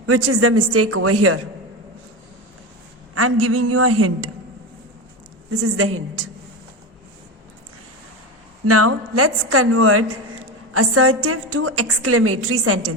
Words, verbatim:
Which is the mistake over here? I'm giving you a hint. This is the hint. Now let's convert assertive to exclamatory sentence.